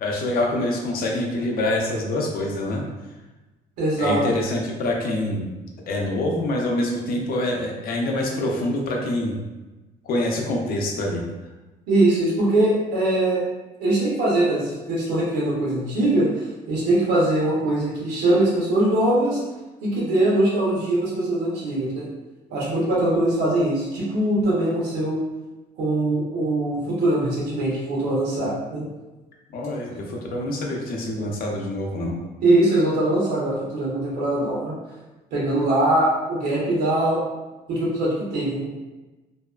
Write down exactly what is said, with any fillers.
Eu acho legal como eles conseguem equilibrar essas duas coisas, né? É Exato. interessante para quem é novo, mas ao mesmo tempo é, é ainda mais profundo para quem conhece o contexto ali. Isso, isso porque é, eles têm que fazer, né, se eles estão recriando uma coisa antiga, eles têm que fazer uma coisa que chame as pessoas novas e que dê a nostalgia das pessoas antigas, né? Acho muito bacana quando eles fazem isso. Tipo, também aconteceu com o Futurama recentemente, que voltou a lançar, né? Olha, o Futurama eu não sabia que tinha sido lançado de novo, não. E isso, eles voltaram a lançar agora, Futurama, uma temporada nova, pegando lá o gap da, do último episódio que teve, né?